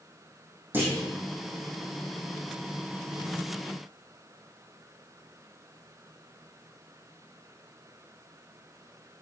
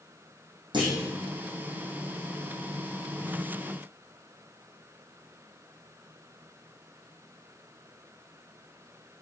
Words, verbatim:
(no speech)